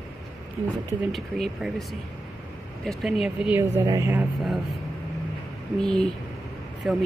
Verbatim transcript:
and it's up to them to create privacy. There's plenty of videos that I have of me filming